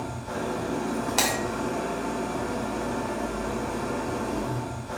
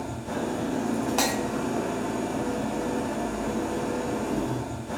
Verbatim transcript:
(no speech)